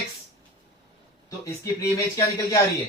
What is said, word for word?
x, तो इसकी pre image क्या निकल के आ रही है,